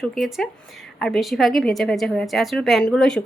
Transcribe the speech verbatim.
শুকিয়েছে আর বেশিরভাগই ভেজা ভেজা হয়ে আছে। আসলে প্যান্টগুলোই